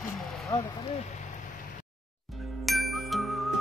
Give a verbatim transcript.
Hadi, hadi.